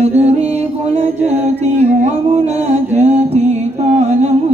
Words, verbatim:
طريق لجاتي ومناجاتي تعلم